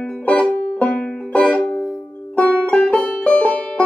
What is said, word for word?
(no speech)